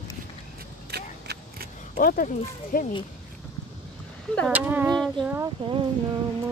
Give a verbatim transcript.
Otra que hit me. Bye.